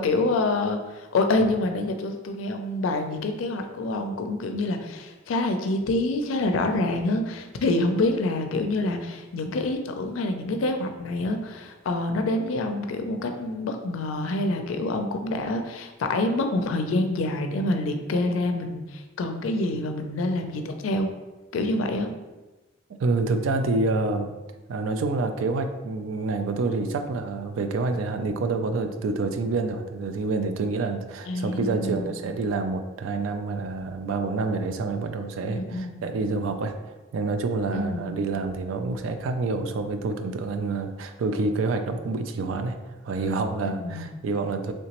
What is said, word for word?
Kiểu, ơ ủa, ê, nhưng mà nãy giờ tôi tôi nghe ông bàn về cái kế hoạch của ông cũng, kiểu như là, khá là chi tiết, khá là rõ ràng á, thì hông biết là, kiểu như là, những cái ý tưởng hay là những cái kế hoạch này á, ờ, nó đến với ông, kiểu, một cách bất ngờ hay là, kiểu, ông cũng đã phải mất một thời gian dài để mà liệt kê ra mình cần cái gì và mình nên làm gì tiếp theo, kiểu như vậy á? Ừ, thực ra thì ờ, à, nói chung là kế hoạch này của tôi thì chắc là về kế hoạch dài hạn thì cô tôi có từ từ thời sinh viên rồi. Từ thời sinh viên thì tôi nghĩ là À. sau khi ra trường thì sẽ đi làm một hai năm hay là ba bốn năm để đấy, sau đấy bắt đầu sẽ Ừm, ừm. lại đi du học ấy. Nhưng nói chung là Ừm. đi làm thì nó cũng sẽ khác nhiều so với tôi tưởng tượng, nên là đôi khi kế hoạch nó cũng bị trì hoãn này, và hy vọng là Ừm. hy vọng là tôi